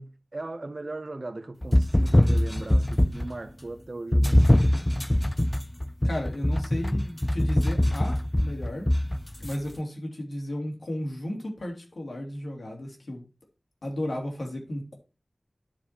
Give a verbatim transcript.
É a melhor jogada que eu consigo relembrar, assim, que me marcou até hoje. Eu não sei. Cara, eu não sei te dizer a melhor, mas eu consigo te dizer um conjunto particular de jogadas que eu adorava fazer com